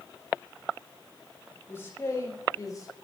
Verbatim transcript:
Escape is